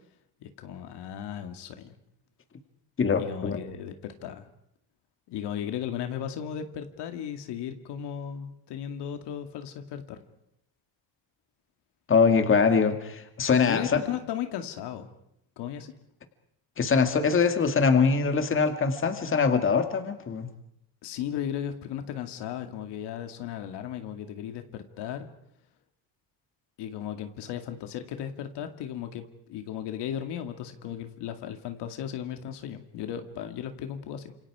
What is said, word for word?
Y es como, ah, es un sueño. Y Y lo, como que despertaba. Y como que creo que alguna vez me pasó como despertar y seguir como teniendo otro falso despertar. oh, qué cuático. Creo Suena, que es porque uno suena- está muy cansado. ¿Cómo ya así? que suena, su- eso de eso suena muy relacionado al cansancio y suena agotador también, pues. Sí, pero yo creo que es porque uno está cansado y como que ya suena la alarma y como que te querís despertar y como que empezáis a fantasear que te despertaste y como que, y como que te quedáis dormido, pues entonces como que la fa- el fantaseo se convierte en sueño. Yo creo, pa- yo lo explico un poco así.